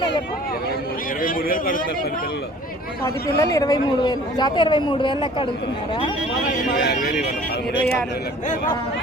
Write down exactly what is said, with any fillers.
పది పిల్లలు ఇరవై మూడు వేలు జత ఇరవై మూడు వేలు లెక్క అడుగుతున్నారా? ఇరవై ఆరు